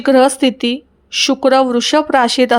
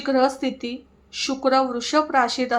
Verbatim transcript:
ग्रह स्थिती शुक्र वृषभ राशीत